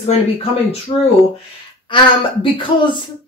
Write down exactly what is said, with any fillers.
going to be coming true um, because